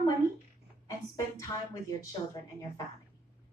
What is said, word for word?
money and spend time with your children and your family.